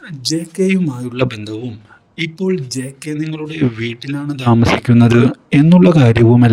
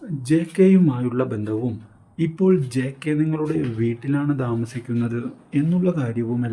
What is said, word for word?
J കെയുമായുള്ള ബന്ധവും ഇപ്പോൾ J K നിങ്ങളുടെ വീട്ടിലാണ് താമസിക്കുന്നത് എന്നുള്ള കാര്യവുമെല്ലാം